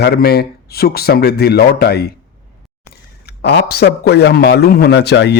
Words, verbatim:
घर में सुख समृद्धि लौट आई। आप सबको यह मालूम होना चाहिए